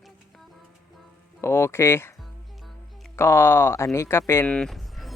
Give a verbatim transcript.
โอเคก็อันนี้ก็เป็น